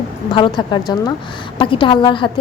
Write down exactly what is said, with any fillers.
ভালো থাকার জন্য। বাকিটা আল্লাহর হাতে।